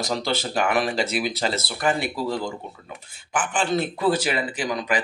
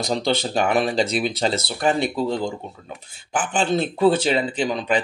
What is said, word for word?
సంతోషంగా ఆనందంగా జీవించాలి, సుఖాన్ని ఎక్కువగా కోరుకుంటున్నాం. పాపాలను ఎక్కువగా చేయడానికి మనం ప్రయత్నం